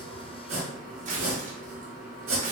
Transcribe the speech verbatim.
(no speech)